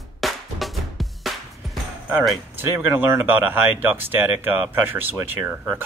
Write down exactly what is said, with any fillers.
Alright, today we're going to learn about a high duct static uh, pressure switch here, or